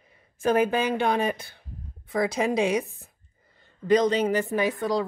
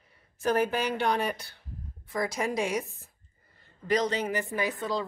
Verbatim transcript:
So they banged on it for ten days, building this nice little